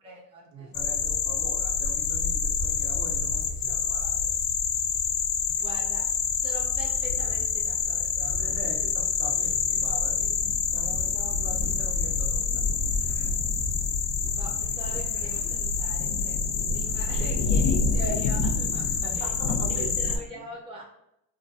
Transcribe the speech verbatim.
Prego. Mi farebbe un favore, abbiamo bisogno di persone che lavorino, non che siano malate. Guarda, sono perfettamente d'accordo. Eh, esattamente, guarda, sì. Siamo, siamo sulla stessa lunghezza d'onda. Boh, Vittorio, devo salutare, che prima che inizio io, che se la vogliamo qua.